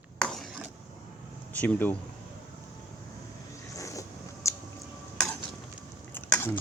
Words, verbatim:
ชิมดู